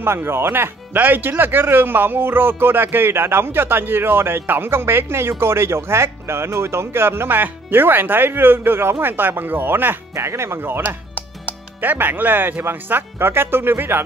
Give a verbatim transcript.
bằng gỗ nè. Đây chính là cái rương mà ông Uro Kodaki đã đóng cho Tanjiro để cõng con bé Nezuko đi chỗ khác, đỡ nuôi tốn cơm đó mà. Như các bạn thấy, rương được đóng hoàn toàn bằng gỗ nè, cả cái này bằng gỗ nè. Các bản lề thì bằng sắt, có các tuôn viết rõ